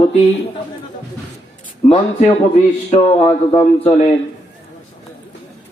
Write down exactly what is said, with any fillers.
মঞ্চে উপবিষ্ট অন্তদঞ্চলের